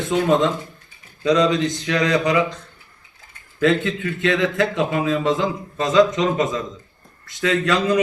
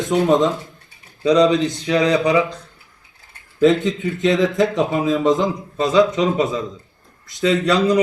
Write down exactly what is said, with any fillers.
olmadan beraber istişare yaparak belki Türkiye'de tek kapanmayan pazar Çorum pazarıdır. İşte yangın